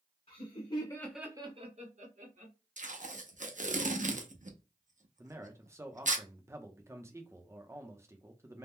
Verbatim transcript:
The merit of so offering the pebble becomes equal or almost equal to the